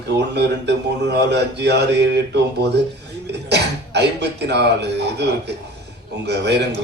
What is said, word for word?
ஒன்று ரெண்டு மூணு நாலு அஞ்சு ஆறு ஏழு எட்டு ஒன்பது ஐம்பத்தி நாலு இது இருக்கு உங்க வைரங்கள்.